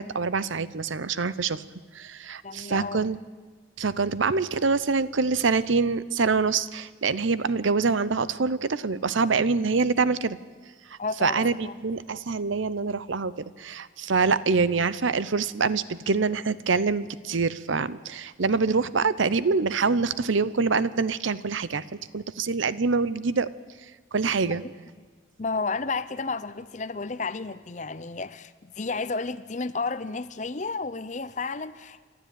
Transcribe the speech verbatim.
او اربع ساعات مثلا عشان اعرف اشوفها. فكنت فكنت بعمل كده مثلا كل سنتين سنة ونص، لان هي بقى متجوزة وعندها اطفال وكده، فبيبقى صعب قوي ان هي اللي تعمل كده. اه فانا طبعا. بيكون اسهل ليا ان انا اروح لها وكده. فلا يعني عارفه الفرصه بقى مش بتجيلنا ان احنا نتكلم كتير، فلما بنروح بقى تقريبا بنحاول نخطف اليوم كله بقى، نفضل نحكي عن كل حاجه، عارفه انت، كل التفاصيل القديمه والجديده، كل حاجه. ما هو انا بقى كده مع صاحبتي اللي انا بقول لك عليها دي، يعني دي عايزه اقول لك دي من اقرب الناس ليا، وهي فعلا